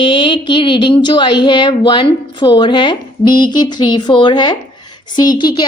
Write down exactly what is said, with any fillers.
ए की रीडिंग जो आई है वन फोर है, बी की थ्री फोर है, सी की क्या